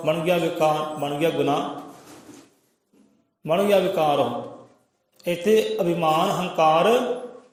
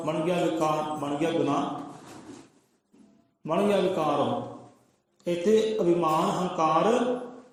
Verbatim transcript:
ਬਣ ਗਿਆ ਵਿਕਾਰ, ਬਣ ਗਿਆ ਗੁਨਾਹ, ਬਣ ਗਿਆ ਵਿਕਾਰ। ਇੱਥੇ ਅਭਿਮਾਨ, ਹੰਕਾਰ